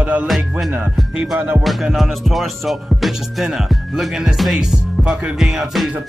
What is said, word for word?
the leg winner. He bout to working on his torso, bitch is thinner. Look in his face, fucker gang, I'll tell you the